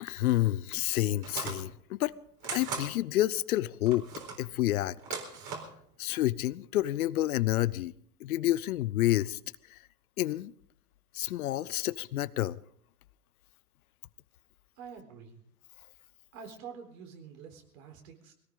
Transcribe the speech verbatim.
Hmm, same, same. But I believe there's still hope if we act. Switching to renewable energy, reducing waste, even small steps matter. I agree. I started using less plastics